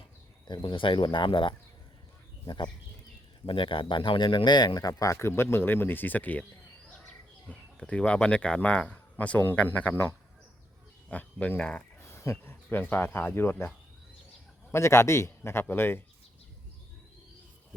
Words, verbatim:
แต่เบิ่งใส่ลวดน้ำแล้วล่ะนะครับบรรยากาศบ้านเฮายังแรงๆนะครับฟ้าครึ้มเบิดมือเลยมื้อนี้ศรีสะเกษก็ถือว่าเอาบรรยากาศมามาส่งกันนะครับเนาะอ่ะเบิ่งหน้าเพื่อนฟ้าถ่ายอยู่รถแล้วบรรยากาศดีนะครับก็เลย